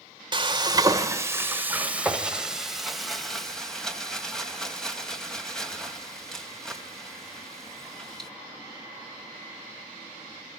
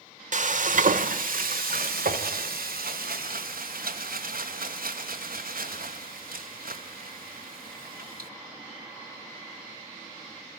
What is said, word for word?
(no speech)